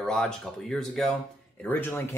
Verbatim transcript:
garage a couple years ago. It originally came